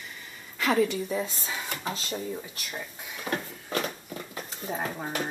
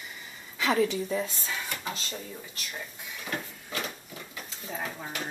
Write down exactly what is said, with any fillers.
how to do this, I'll show you a trick that I learned.